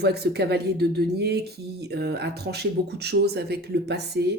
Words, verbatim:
Avec ce cavalier de denier qui euh, a tranché beaucoup de choses avec le passé,